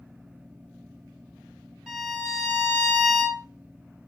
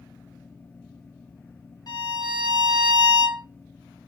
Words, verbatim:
(no speech)